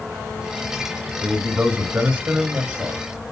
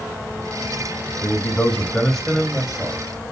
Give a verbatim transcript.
They will be those of Denniston and Woodside.